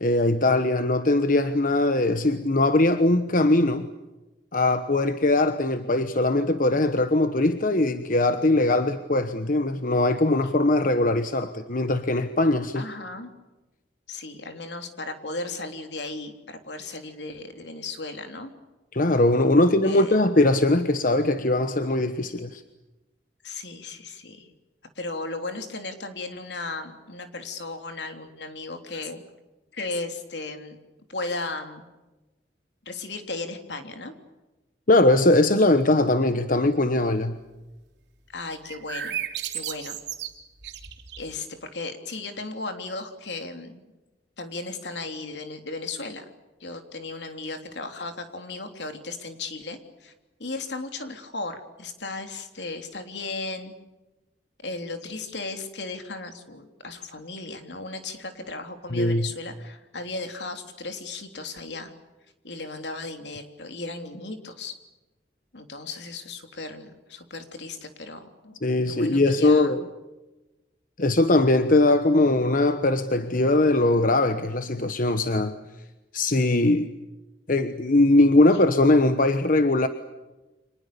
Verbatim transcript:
eh, a Italia, no tendrías nada de, es decir, no habría un camino a poder quedarte en el país, solamente podrías entrar como turista y quedarte ilegal después, ¿entiendes? No hay como una forma de regularizarte, mientras que en España sí. Ajá. Sí, al menos para poder salir de ahí, para poder salir de, de Venezuela, ¿no? Claro, uno, uno tiene muchas Eh, aspiraciones que sabe que aquí van a ser muy difíciles. sí, sí, sí. Pero lo bueno es tener también una, una persona, algún amigo que, que este, pueda recibirte ahí en España, ¿no? Claro, esa, esa es la ventaja también, que está mi cuñado allá. Ay, qué bueno, qué bueno. Este, porque sí, yo tengo amigos que mm, también están ahí de, Vene- de Venezuela. Yo tenía una amiga que trabajaba acá conmigo que ahorita está en Chile y está mucho mejor, está, este, está bien. Eh, lo triste es que dejan a su, a sus familias, ¿no? Una chica que trabajó conmigo en Sí. Venezuela había dejado a sus tres hijitos allá y le mandaba dinero y eran niñitos. Entonces eso es súper, súper triste, pero Sí, lo sí, bueno y que ya, eso, eso también te da como una perspectiva de lo grave que es la situación. O sea, si eh, ninguna persona en un país regular